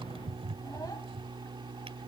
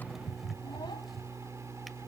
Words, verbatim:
(no speech)